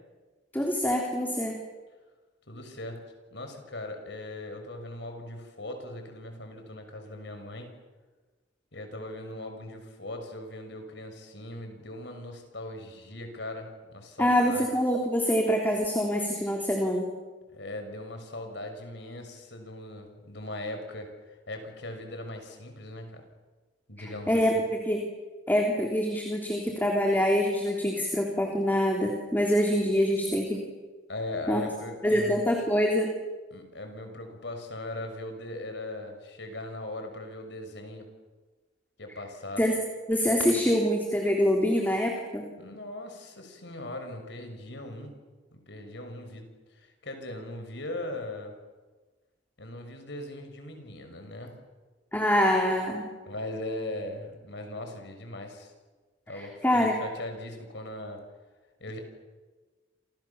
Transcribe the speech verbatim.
Tudo certo com você? Tudo certo. Nossa, cara, é, eu tava vendo um álbum de fotos aqui da minha família, eu tô na casa da minha mãe, e aí eu tava vendo um álbum de fotos, eu vendo eu criancinha, me deu uma nostalgia, cara, uma Ah, você saudade. falou que você ia para casa só mais esse final de semana. É, deu uma saudade imensa de uma, de uma época, época que a vida era mais simples, né, cara? Digamos É assim. época que, é época que a gente não tinha que trabalhar e a gente não tinha que se preocupar com nada. Mas hoje em dia a gente tem que, É, a minha, nossa, pre- fazer tanta coisa. a minha preocupação era ver o de- era chegar na hora pra ver o desenho que ia passar. Você, você assistiu muito T V Globinho na época? Nossa senhora, não perdia um. Não perdia um. Vi... Quer dizer, eu não via. Eu não vi os desenhos de menina, né? Ah, Mas é. Mas nossa, eu via demais. Eu fiquei cara, chateadíssimo quando a... eu,